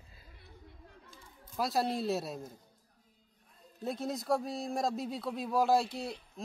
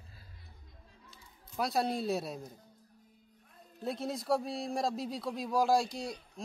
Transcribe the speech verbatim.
पैसा नहीं ले रहे मेरे को, लेकिन इसको भी मेरा बीबी को भी बोल रहा है कि